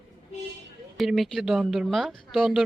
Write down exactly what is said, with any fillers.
İrmikli dondurma. Dondurma